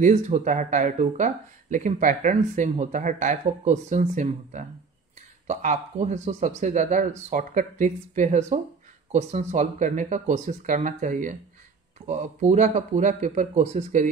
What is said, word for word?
Based होता है tier two का, लेकिन पैटर्न सेम होता है, टाइप ऑफ क्वेश्चन सेम होता है। तो आपको है सो सबसे ज़्यादा शॉर्टकट ट्रिक्स पे है सो क्वेश्चन सॉल्व करने का कोशिश करना चाहिए। पूरा का पूरा पेपर कोशिश करिए